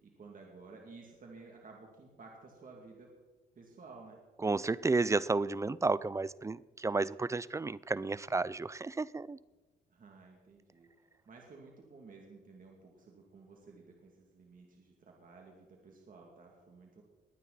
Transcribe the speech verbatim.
E quando agora e isso também acabou que impacta a sua vida pessoal, né. Com certeza, e a saúde mental que é o mais prin que é o mais importante pra mim, porque a minha é frágil. Ah, entendi. Mas foi muito bom mesmo entender um pouco sobre como você lida com esses limites de trabalho e vida pessoal, tá. Foi muito